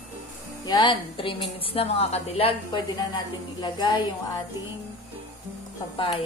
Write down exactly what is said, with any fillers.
Yan, three minutes na mga kadilag. Pwede na natin ilagay yung ating papaya.